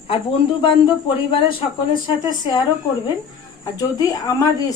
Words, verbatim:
আর বন্ধু বান্ধব পরিবারের সকলের সাথে শেয়ারও করবেন। আর যদি আমার